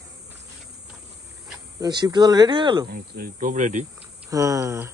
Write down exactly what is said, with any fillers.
Shift তাহলে ready হয়ে গেল, টোপ রেডি। হ্যাঁ